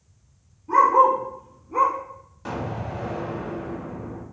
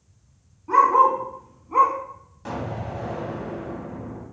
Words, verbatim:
(no speech)